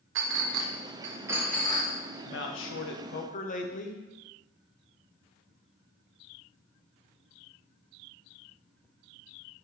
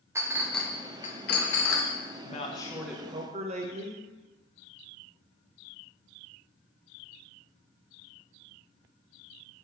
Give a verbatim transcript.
About short at poker lately?